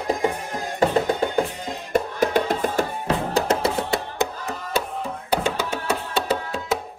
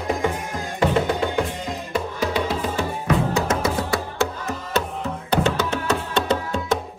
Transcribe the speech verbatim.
(no speech)